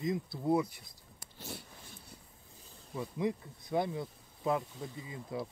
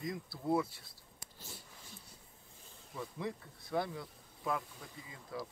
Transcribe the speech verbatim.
Гимн творчества. Вот мы с вами вот парк лабиринтов